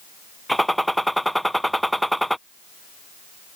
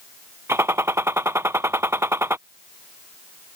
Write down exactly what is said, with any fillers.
(no speech)